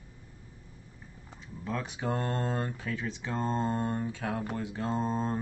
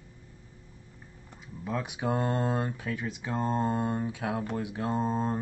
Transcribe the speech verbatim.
Bucks gone, Patriots gone, Cowboys gone.